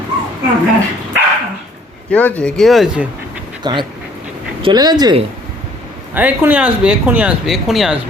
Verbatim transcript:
কি হয়েছে কি হয়েছে চলে গেছে? এক্ষুনি আসবে এক্ষুনি আসবে এক্ষুনি আসবে